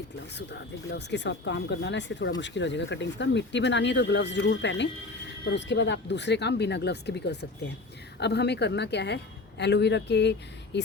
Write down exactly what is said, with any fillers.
Gloves उतार दे। Gloves के साथ काम करना ना इससे थोड़ा मुश्किल हो जाएगा कटिंग्स का। मिट्टी बनानी है तो ग्लव्स ज़रूर पहने, पर उसके बाद आप दूसरे काम बिना ग्लव्स के भी कर सकते हैं। अब हमें करना क्या है, एलोवेरा के